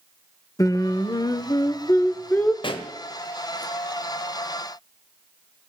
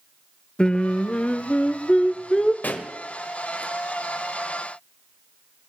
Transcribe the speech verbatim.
(no speech)